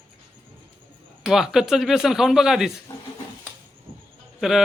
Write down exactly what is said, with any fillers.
वा, कच्चंच बेसन खाऊन बघा आधीच. तर